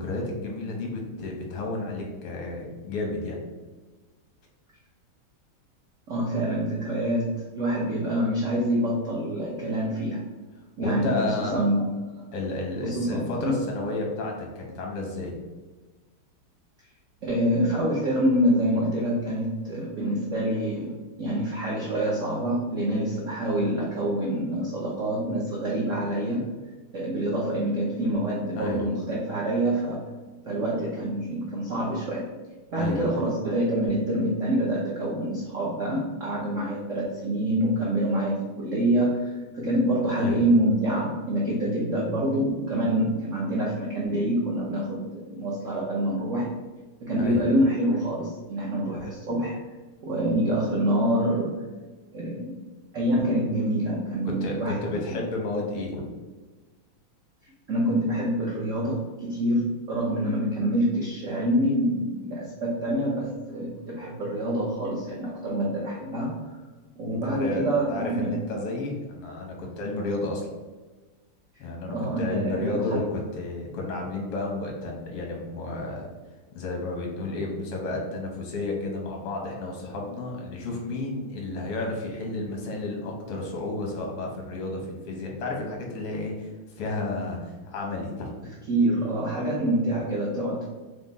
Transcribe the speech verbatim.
الذكريات الجميلة دي بت... بتهون عليك آه، جامد يعني. اه فعلا، ذكريات الواحد بيبقى مش عايز يبطل كلام فيها، وانت يعني خصوصا ال... ال... الس- خصوصا الفترة الثانوية بتاعتك كانت عاملة ازاي؟ آه، في أول ترم زي ما قلت لك كانت بالنسبة لي يعني في حالة شوية صعبة، لأن لسه بحاول أكون صداقات ناس غريبة عليا، آه، بالإضافة لأن كانت في مواد برضو ايوه، مختلفة عليا ف... فالوقت كان كان صعب شوية. بعد كده ايوه، ايوه. خلاص بداية من الترم التاني بدأت أكون صحاب بقى قعدوا معايا ثلاث سنين وكملوا معايا في الكلية. فكانت برضو حاجة إيه ايوه، ممتعة إنك أنت تبدأ برضو، وكمان كان عندنا في مكان بعيد كنا بناخد مواصلة على بال ما نروح. فكان بيبقى ايوه، يوم حلو خالص إن إحنا نروح الصبح ونيجي آخر النهار. آه، أيام كانت جميلة، كان كنت كنت الواحد. بتحب مواد ايه؟ أنا كنت بحب الرياضة كتير رغم إن أنا ما كملتش علمي لأسباب تانية، بس كنت بحب الرياضة خالص يعني أكتر مادة بحبها. انت وبعد عارف كده انت عارف ان يعني انت زيي، انا انا كنت علم رياضة اصلا. يعني انا آه كنت علم أنا رياضة، دفعة. وكنت كنا عاملين بقى م... تن- يعني م... زي ما بنقول ايه، مسابقات تنافسية كده مع بعض احنا واصحابنا، نشوف مين اللي هيعرف يحل المسائل الاكتر صعوبة، سواء بقى في الرياضة في الفيزياء، انت عارف الحاجات اللي هي ايه فيها عملي دي. تفكير، آه حاجات ممتعة كده تقعد